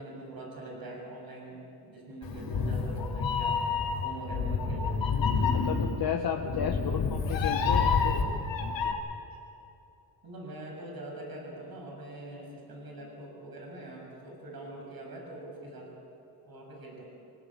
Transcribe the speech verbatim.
थोड़ा अच्छा लगता है ऑनलाइन, जिसमें मैं खेलना ज़्यादा ऑनलाइन या फ़ोन वगैरह में खेलते हैं। अच्छा, तो चेस आप चेस डॉट कॉम पे खेलते हो या फिर? मतलब मैं तो ज़्यादातर क्या करता हूँ ना, अपने सिस्टम में लैपटॉप वगैरह में सॉफ्टवेयर डाउनलोड किया हुआ है तो उसके साथ वहाँ पे खेलता हूँ।